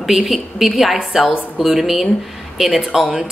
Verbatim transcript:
B P, B P I sells glutamine in its own